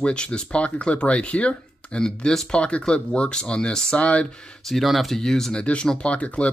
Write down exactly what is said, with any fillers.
switch this pocket clip right here, and this pocket clip works on this side, so you don't have to use an additional pocket clip.